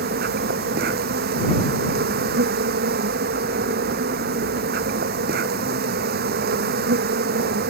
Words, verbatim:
(no speech)